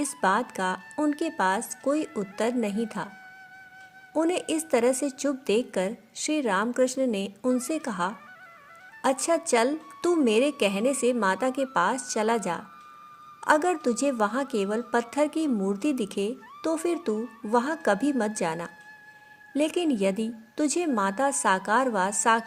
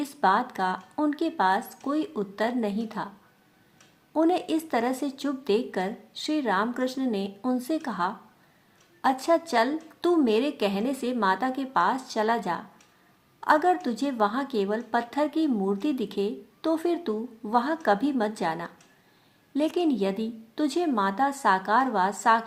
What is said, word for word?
इस बात का उनके पास कोई उत्तर नहीं था। उन्हें इस तरह से चुप देखकर श्री रामकृष्ण ने उनसे कहा, अच्छा चल, तू मेरे कहने से माता के पास चला जा। अगर तुझे वहाँ केवल पत्थर की मूर्ति दिखे तो फिर तू वहाँ कभी मत जाना, लेकिन यदि तुझे माता साकार व साक्षात